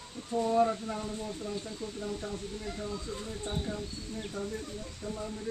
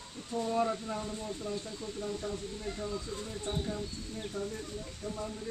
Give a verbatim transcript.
Before at Nalamotra, Sankotan, Council, Council, Council, Council,